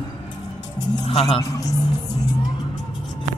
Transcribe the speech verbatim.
हाँ हाँ